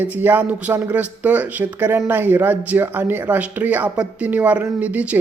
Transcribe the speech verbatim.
या नुकसानग्रस्त शेतकऱ्यांनाही राज्य आणि राष्ट्रीय आपत्ती निवारण निधीचे